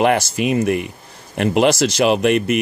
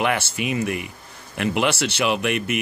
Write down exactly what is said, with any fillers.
blaspheme thee, and blessed shall they be